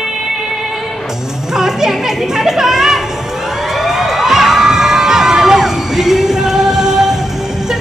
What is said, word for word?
ขอเสียงหน่อยสิคะทุกคนมาเลย